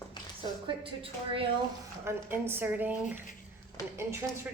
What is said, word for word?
So a quick tutorial on inserting an entrance